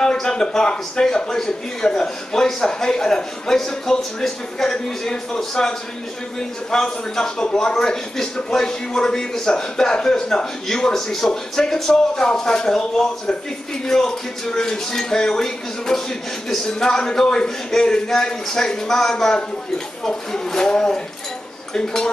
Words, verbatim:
Alexander Park Estate, a place of beauty and a place of hate and a place of culture and history. Forget the museums full of science and industry, millions of pounds on a national blaggery. This is the place you want to be if it's a better person that you want to see. So take a talk down Pepper Hill Walk to the fifteen year old kids who are earning two K a week because they're rushing this and that and they're going here and there. You take me mind back, you're fucking there.